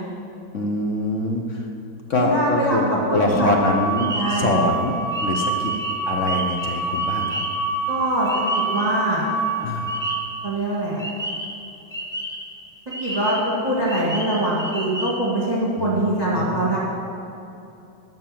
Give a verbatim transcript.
อืมก็ก็คือละครนั้นสอนหรือสะกิดอะไรในใจคุณบ้างครับก็สะกิดว่าอาเขาเรียกอะไรอะสะกิดว่าพูดอะไรให้ระวังคือก็คงไม่ใช่ทุกคนที่จะรับเราได้